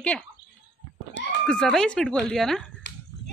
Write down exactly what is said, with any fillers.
ठीक है, कुछ ज़्यादा ही स्पीड बोल दिया ना।